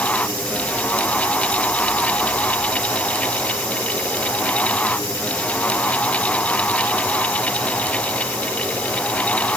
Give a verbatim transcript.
(no speech)